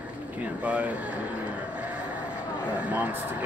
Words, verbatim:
Can't buy it. That monster.